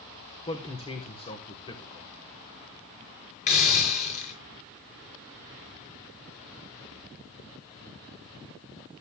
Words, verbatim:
What contains himself with difficulty.